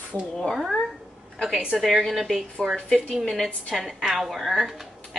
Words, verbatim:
for, okay, so they're gonna bake for fifty minutes to an hour.